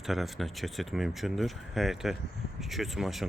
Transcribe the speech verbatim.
tərəfinə keçid mümkündür. Həyətə iki üç maşın